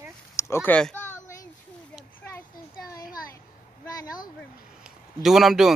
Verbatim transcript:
Okay. I'll fall into the press and somebody might run over me. Do what I'm doing.